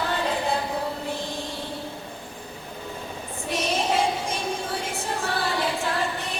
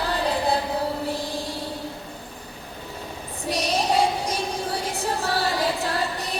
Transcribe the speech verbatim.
സ്നേഹത്തിൻ കുരിശുമാല ചാർത്തി